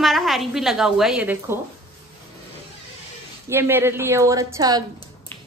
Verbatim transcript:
हमारा हैरी भी लगा हुआ है, ये देखो, ये मेरे लिए और अच्छा